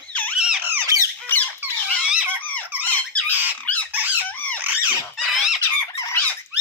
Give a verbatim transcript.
(no speech)